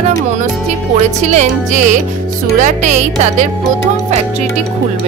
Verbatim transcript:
মনস্থির করেছিলেন যে সুরাটেই তাদের প্রথম ফ্যাক্টরিটি খুলবে।